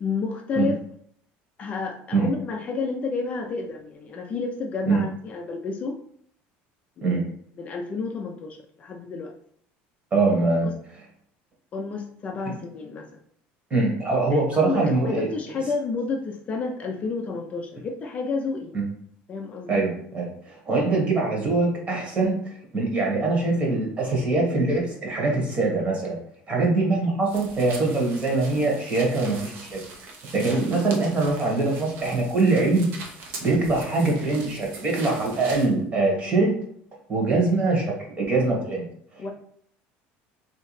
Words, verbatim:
مختلف. إمم. ه عمر إمم. ما الحاجة اللي أنت جايبها هتقدم، يعني أنا في لبس بجد إمم. عندي أنا بالبسه من إمم. من ألفين وتمنتاشر لحد دلوقتي. آه ما almost almost سبع سنين مثلًا. إمم، هو هو أو بصراحة ما الم ما آآ جبتش حاجة الس لمدة السنة ألفين وتمنتاشر، جبت حاجة ذوقي، إمم. فاهم قصدي؟ أيوه، أيوه. هو أنت تجيب على ذوقك أحسن من يعني أنا شايف الأساسيات في اللبس الحاجات السادة مثلًا، الحاجات دي مهما حصل هي هتفضل زي ما هي شياكة وما فيش مشاكل. لكن مثلًا إحنا مثلًا عندنا في مصر إحنا كل عيد بيطلع حاجة trend شكل، بيطلع على الأقل آآ تيشيرت وجزمة شكل، جزمة trend. و